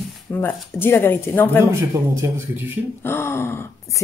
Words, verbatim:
Dis la vérité. Non, vraiment. Non, mais je vais pas mentir parce que tu filmes. Oh,